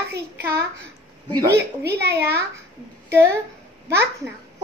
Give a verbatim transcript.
Afrika, wilaya de Batna.